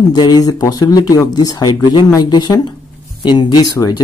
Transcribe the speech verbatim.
there is a possibility of this hydrogen migration in this way.